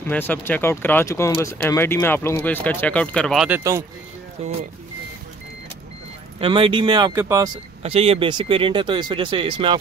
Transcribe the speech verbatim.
मैं सब चेकआउट करा चुका हूँ, बस एम आई डी में आप लोगों को इसका चेकआउट करवा देता हूँ। तो एम आई डी में आपके पास, अच्छा ये बेसिक वेरिएंट है तो इस वजह से इसमें आप